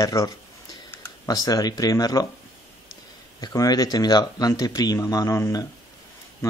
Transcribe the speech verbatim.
error, basterà ripremerlo e come vedete mi dà l'anteprima ma non, non